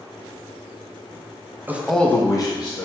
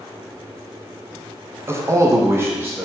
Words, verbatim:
Of all the wishes